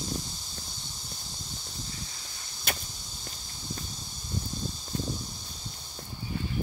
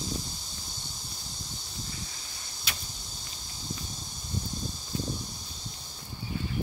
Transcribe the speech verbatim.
(no speech)